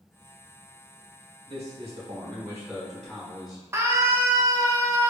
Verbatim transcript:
This is the form in which the, the cow is